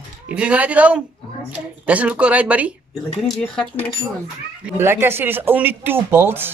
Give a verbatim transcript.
Heb je geluid daarom? Dat is een look right, buddy? Lekker niet weer gat in man. Lekker series only two bolts.